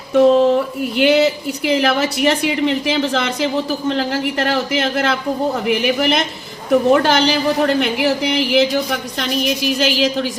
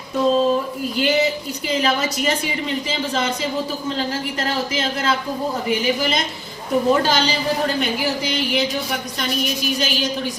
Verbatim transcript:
तो ये इसके अलावा चिया सीड मिलते हैं बाज़ार से, वो तुख मलंगा की तरह होते हैं। अगर आपको वो अवेलेबल है तो वो डाल लें, वो थोड़े महंगे होते हैं। ये जो पाकिस्तानी ये चीज़ है ये थोड़ी